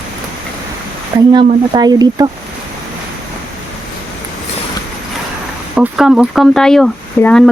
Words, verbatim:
Pahinga muna tayo dito. Off cam, off cam tayo. Kailangan mag